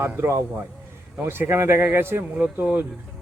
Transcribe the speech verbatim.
আর্দ্র আবহাওয়ায়, এবং সেখানে দেখা গেছে মূলত